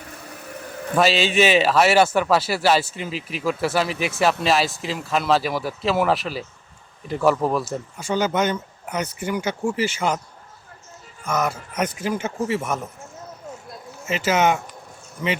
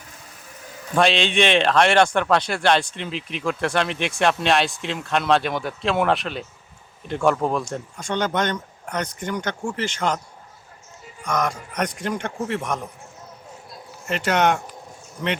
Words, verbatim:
ভাই এই যে হাই রাস্তার পাশে যে আইসক্রিম বিক্রি করতেছে, আমি দেখছি আপনি আইসক্রিম খান মাঝে মধ্যে, কেমন আসলে এটা গল্প বলতেন? আসলে ভাই আইসক্রিমটা খুবই স্বাদ আর আইসক্রিমটা খুবই ভালো। এটা মেড